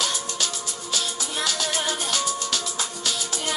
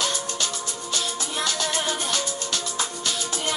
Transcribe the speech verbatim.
(no speech)